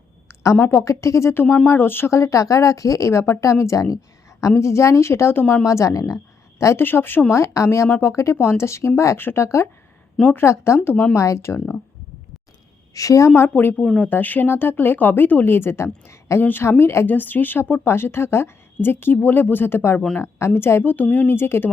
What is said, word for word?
আমার পকেট থেকে যে তোমার মা রোজ সকালে টাকা রাখে এই ব্যাপারটা আমি জানি। আমি যে জানি সেটাও তোমার মা জানে না। তাই তো সব সময় আমি আমার পকেটে পঞ্চাশ কিংবা একশো টাকার নোট রাখতাম তোমার মায়ের জন্য। সে আমার পরিপূর্ণতা। সে না থাকলে কবেই তলিয়ে যেতাম। একজন স্বামীর একজন স্ত্রীর সাপোর্ট পাশে থাকা যে কি বলে বোঝাতে পারবো না। আমি চাইবো তুমিও নিজেকে